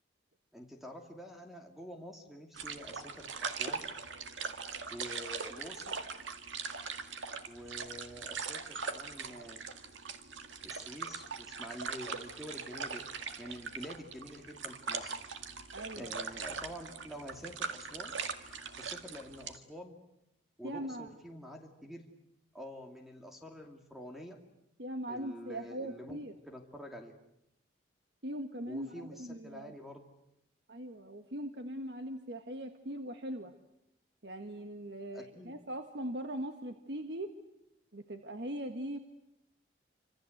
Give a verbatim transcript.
انت تعرفي بقى انا جوه مصر نفسي اسافر اسوان والاقصر، واسافر كمان السويس واسماعيليه، الدول الجميله جدا، يعني البلاد الجميله جدا في مصر. ايوه آه طبعا لو هسافر اسوان هسافر لان اسوان يا والاقصر مع فيهم عدد كبير اه من الاثار الفرعونيه فيها معالم اللي سياحية اللي كتير، ممكن اتفرج عليها، فيهم كمان وفيهم السد معالم. العالي برضه. أيوة، وفيهم كمان معالم سياحية كتير وحلوة. يعني ال- الناس اكيد. أصلا بره مصر بتيجي، بتبقى هي دي